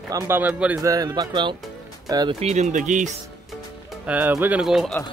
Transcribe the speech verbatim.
Bam Bam, everybody's there in the background. Uh, they're feeding the geese. Uh, we're gonna go uh,